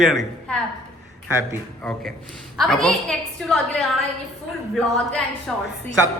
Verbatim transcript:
Happy. Okay, സത്യം